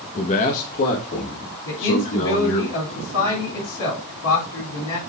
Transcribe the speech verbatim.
The vast platform The circling on instability your of society itself fosters the